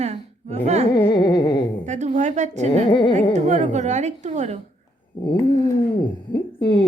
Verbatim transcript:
না বাবা, দাদু ভয় পাচ্ছে না, একটু বড় করো, আর একটু বড়।